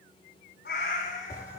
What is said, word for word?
(no speech)